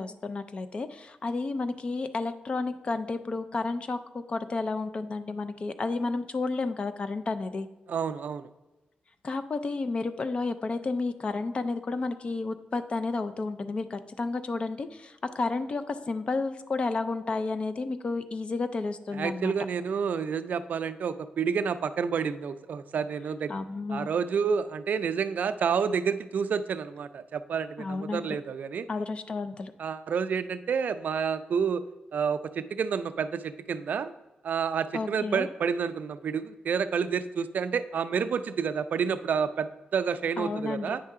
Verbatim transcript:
వస్తున్నట్లయితే అది మనకి ఎలక్ట్రానిక్ అంటే ఇప్పుడు కరెంట్ షాక్ కొడితే ఎలా ఉంటుందండి మనకి? అది మనం చూడలేం కదా! కరెంట్ అనేది. అవును. అవును. కాకపోతే ఈ మెరుపుల్లో ఎప్పుడైతే మీ కరెంట్ అనేది కూడా మనకి ఉత్పత్తి అనేది అవుతూ ఉంటుంది. మీరు ఖచ్చితంగా చూడండి. ఆ కరెంట్ యొక్క సింబల్స్ కూడా ఎలాగుంటాయి అనేది మీకు ఈజీగా తెలుస్తుందనమాట. యాక్చువల్‌గా నేను నిజం చెప్పాలంటే ఒక పిడికి నా పక్కన పడింది. ఒకసా ఒకసారి నేను దగ్ ఆ అమ్మో! రోజు అంటే నిజంగా చావు దగ్గరికి చూసొచ్చాననమాట. చెప్పాలంటే మీరు నమ్ముతారో అవునండి. లేదో గాని. అదృష్టవంతులు. ఆ రోజేంటంటే మాకు ఆహ్, ఒక చెట్టు కింద ఉన్నాం. పెద్ద చెట్టు కింద. ఆహ్, ఆ చెట్టు మీద ఓకే. ప పడిందనుకున్నాం పిడుగు. తీరా కళ్ళు తెరిచి చూస్తే అంటే ఆ మెరుపొచ్చిద్ది గదా! పడినప్పుడు ఆ పెద్దగా షైన్ అవుతది గదా! అవునండి.